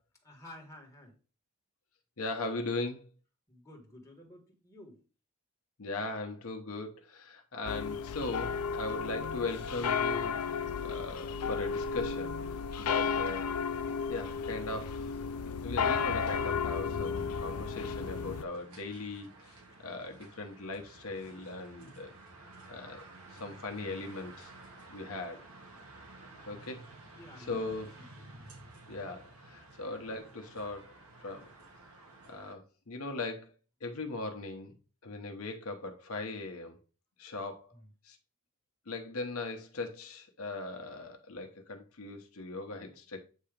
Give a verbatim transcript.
Uh, hi, hi, hi. Yeah, how you doing? Good, good. What about you? Yeah, I'm too good. And so I would like to welcome you uh, for a discussion about uh, yeah, kind of we are we gonna kind of have some conversation about our daily uh, different lifestyle and uh, uh, some funny elements we had. Okay, Yeah, yeah. so yeah, so I'd like to start from Uh, you know, like every morning when I wake up at five a m sharp, s- like then I stretch uh, like a confused yoga instructor.